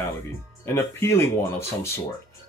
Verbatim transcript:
an appealing one of some sort.